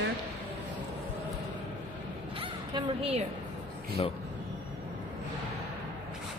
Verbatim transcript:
Camera here. No.